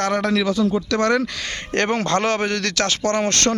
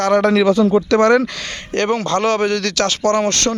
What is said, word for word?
চারাটা নির্বাচন করতে পারেন এবং ভালোভাবে যদি চাষ পরামর্শ